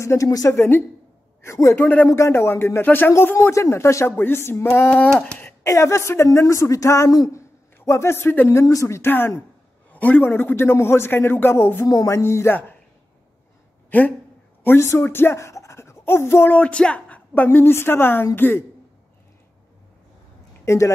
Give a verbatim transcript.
President Museveni wetondere muganda wange Natasha ngofumute Natasha gwe isima e yave Sweden nenusu bitanu wave Sweden nenusu bitanu oli wano likuje no muhozi kaine lugabo ovuma omanyira eh oyisotia ovolotia ba minister bange Angela